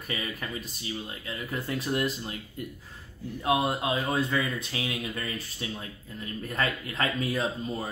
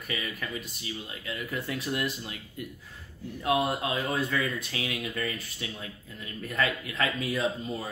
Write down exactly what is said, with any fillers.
okay, I can't wait to see what like Etika thinks of this, and like it, all, all always very entertaining and very interesting. Like, and then it, it, hyped, it hyped me up more.